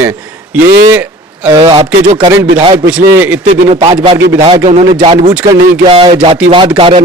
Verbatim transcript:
ये आपके जो करंट विधायक पिछले इतने दिनों पांच बार के विधायक है, उन्होंने जानबूझकर नहीं किया है, जातिवाद कारण